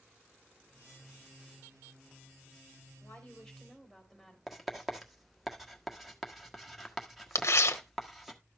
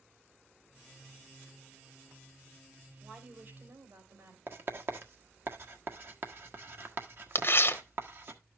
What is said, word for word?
Why do you wish to know about the matter?